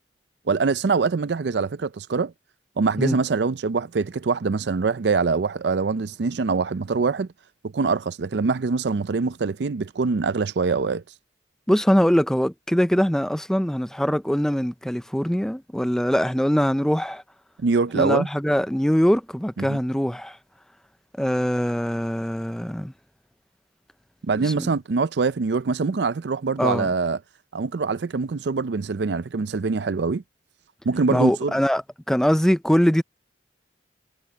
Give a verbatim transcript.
ولا انا السنه اوقات لما اجي احجز على فكره التذكره، اقوم احجزها امم. مثلا راوند شيب واحد في تيكت واحده مثلا رايح جاي على واحد على وان ديستنيشن او واحد مطار واحد، بتكون ارخص. لكن لما احجز مثلا مطارين مختلفين بتكون اغلى شويه اوقات. بص انا اقول لك، هو كده كده احنا اصلا هنتحرك، قلنا من كاليفورنيا ولا لا؟ احنا قلنا هنروح، نيويورك قلنا اول الاول. حاجه نيويورك، وبعد كده مهم. هنروح اه, بعدين اسم... مثلا نقعد شويه في نيويورك مثلا، ممكن على فكره نروح برضو على، اه أو ممكن على فكره ممكن نزور برضو بنسلفانيا، على فكره بنسلفانيا حلوه قوي، ممكن ما برضو هو نزور. انا كان قصدي كل دي